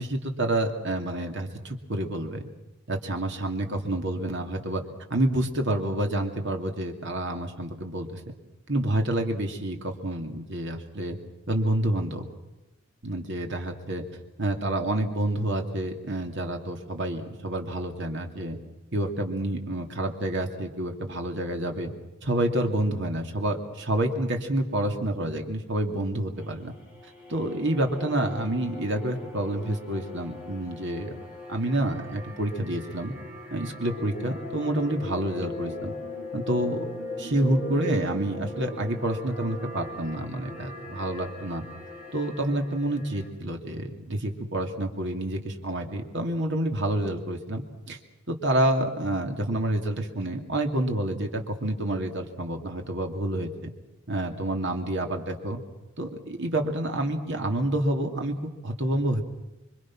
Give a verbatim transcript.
সেতো তারা অ্যা মানে দেখা যাচ্ছে চুপ করে বলবে। আচ্ছা আমার সামনে কখনো বলবে না। হয়তোবা আমি বুঝতে পারবো বা জানতে পারবো যে তারা আমার সম্পর্কে বলতেছে। কিন্তু ভয়টা লাগে বেশি কখন যে আসলে যখন বন্ধু-বান্ধব যে দেখা যাচ্ছে অ্যা তারা অনেক বন্ধু আছে অ্যা যারা তো সবাই সবার ভালো চায় না যে কেউ একটা নি অ খারাপ জায়গায় আছে, কেউ একটা ভালো জায়গায় যাবে। সবাই তো আর বন্ধু হয় না। সবা সবাই কিন্তু একসঙ্গে পড়াশোনা করা যায়। কিন্তু সবাই বন্ধু হতে পারে না। তো এই ব্যাপারটা না আমি এর আগেও একটা প্রবলেম ফেস করেছিলাম উম যে আমি না একটা পরীক্ষা দিয়েছিলাম। আ স্কুলের পরীক্ষা। তো মোটামুটি ভালো রেজাল্ট করেছিলাম। তো সে হুট করে আমি আসলে আগে পড়াশোনা তেমন একটা পারতাম না। মানে এটা ভালো লাগতো না। তো তখন একটা মনে জেদ ছিল যে দেখি একটু পড়াশোনা করি, নিজেকে সময় দেই। তো আমি মোটামুটি ভালো রেজাল্ট করেছিলাম। তো তারা আ যখন আমার রেজাল্টটা শোনে, অনেক বন্ধু বলে যে, "এটা কখনোই তোমার রেজাল্ট সম্ভব না। হয়তোবা ভুল হয়েছে। অ্যা তোমার নাম দিয়ে আবার দেখো।" তো এই ব্যাপারটা না আমি কি আনন্দ হব? আমি খুব হতভম্ব হই